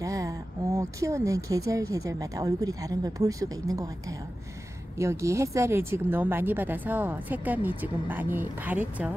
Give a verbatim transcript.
어, 키우는 계절 계절마다 얼굴이 다른 걸 볼 수가 있는 것 같아요. 여기 햇살을 지금 너무 많이 받아서 색감이 지금 많이 바랬죠.